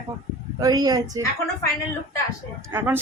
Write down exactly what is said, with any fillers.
তৈরি হয়েছে, এখনো ফাইনাল লুকটা আসে এখন।